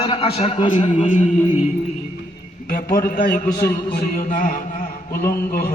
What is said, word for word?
আশা করি বেপরদায় গোসল করিও না, উলঙ্গ